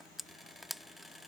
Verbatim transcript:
(no speech)